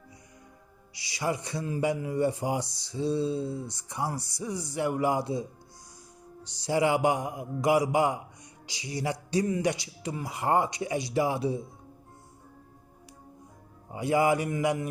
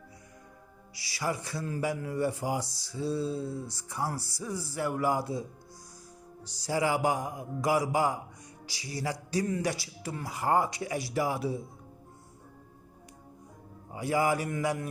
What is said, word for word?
Şarkın ben vefasız, kansız evladı. Seraba, garba çiğnettim de çıktım haki ecdadı. Hayalimden